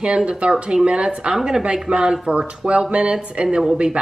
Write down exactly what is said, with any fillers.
ten to thirteen minutes. I'm gonna bake mine for twelve minutes and then we'll be back.